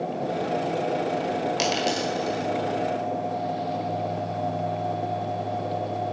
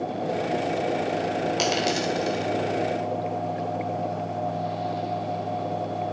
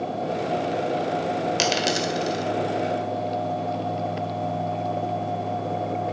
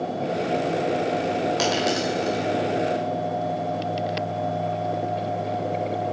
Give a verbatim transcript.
(no speech)